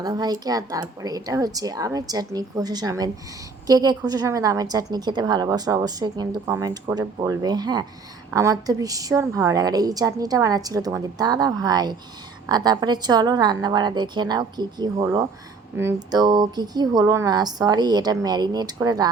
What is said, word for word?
দাদা ভাইকে। আর তারপরে এটা হচ্ছে আমের চাটনি, খোসা সমেত। কে কে খোসা সমেত আমের চাটনি খেতে ভালোবাসো অবশ্যই কিন্তু কমেন্ট করে বলবে। হ্যাঁ, আমার তো ভীষণ ভালো লাগে। এই চাটনিটা বানাচ্ছিল তোমাদের দাদা ভাই। আর তারপরে চলো রান্না বাড়া দেখে নাও কি কি হলো। তো কি কি হলো না, সরি, এটা ম্যারিনেট করে